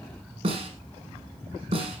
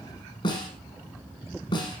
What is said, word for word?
(no speech)